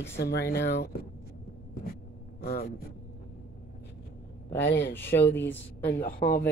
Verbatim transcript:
some right now. Um, but I didn't show these in the haul video.